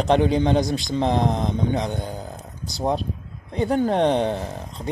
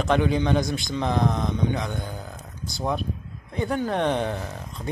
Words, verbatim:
قالوا لي ما لازمش تما ممنوع التصوير، اذا